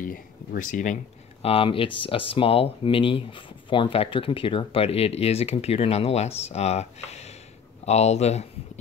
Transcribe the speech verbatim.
receiving. Um, it's a small mini form factor computer, but it is a computer nonetheless. Uh, all the